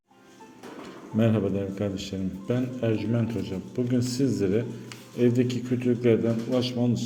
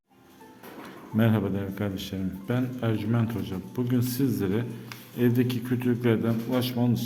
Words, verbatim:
Merhaba değerli kardeşlerim, ben Ercüment Hoca. Bugün sizlere evdeki kötülüklerden ulaşmamız